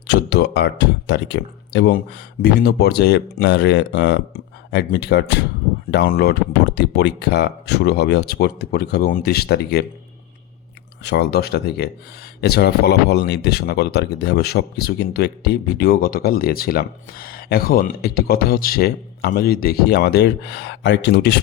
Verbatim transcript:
চোদ্দো আট তারিখে, এবং বিভিন্ন পর্যায়ে অ্যাডমিট কার্ড ডাউনলোড, ভর্তি পরীক্ষা শুরু হবে হচ্ছে ভর্তি পরীক্ষা হবে উনত্রিশ তারিখে সকাল দশটা থেকে। এছাড়া ফলাফল নির্দেশনা কত তারিখে দেওয়া হবে সব কিছু কিন্তু একটি ভিডিও গতকাল দিয়েছিলাম। এখন একটি কথা হচ্ছে, আমরা যদি দেখি আমাদের আরেকটি নোটিশ